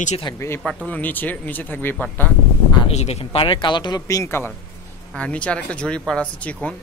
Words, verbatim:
নিচে থাকবে এই পার্টটা হলো নিচে নিচে থাকবে এই পার্টটা। আর এই যে দেখেন পাড়ের কালারটা হলো পিঙ্ক কালার, আর নিচে আর একটা জরি পাড় আছে চিকন।